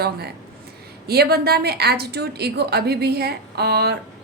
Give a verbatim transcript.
Strong है। ये बंदा में एटीट्यूड ईगो अभी भी है और